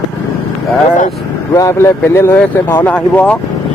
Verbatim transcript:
ৰাইজ পুৰা এইফালে পেণ্ডেল হৈ আছে, ভাওনা আহিব আৰু